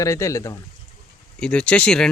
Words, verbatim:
అయితే వెళ్ళిద్దాం. ఇది వచ్చేసి రెండు